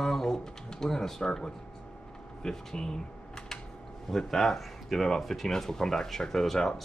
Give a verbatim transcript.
Uh, well, we're gonna start with fifteen. We'll hit that. Give it about fifteen minutes. We'll come back, check those out.